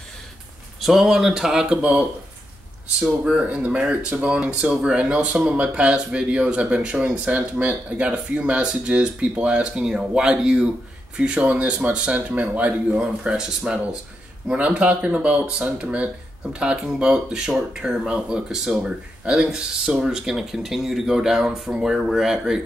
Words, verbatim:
So I want to talk about silver and the merits of owning silver. I know some of my past videos I've been showing sentiment. I got a few messages, people asking, you know, why do you, if you're showing this much sentiment, why do you own precious metals? When I'm talking about sentiment, I'm talking about the short-term outlook of silver. I think silver is going to continue to go down from where we're at right